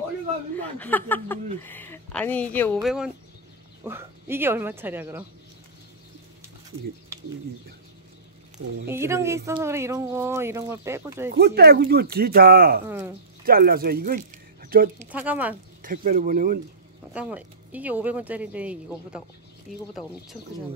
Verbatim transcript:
아니 이게 오백 원 이게 얼마짜리야 그럼? 이게 이게 어, 이런 게 있어서 그래. 이런 거 이런 걸 빼고 줘야지. 그거 빼고 줬지 다. 응. 잘라서 이거 저 잠깐만 택배로 보내면 잠깐만 이게 오백 원짜리인데 이거보다 이거보다 엄청 크잖아.